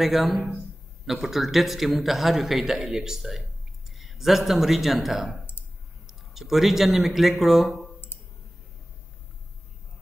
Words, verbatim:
نو په ټول ټیپس کې موږ ته هر یو ښایي دا الیپس دی. زه ځم ریجن ته چې په ریجن یې مې کلیک کړو